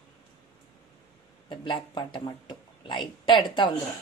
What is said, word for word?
இந்த பிளாக் பார்ட்டை மட்டும் லைட்டாக எடுத்தால் வந்துடும்.